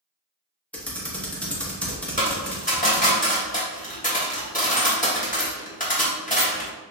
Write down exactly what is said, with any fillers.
(no speech)